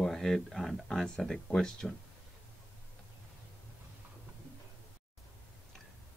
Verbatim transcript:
Go ahead and answer the question.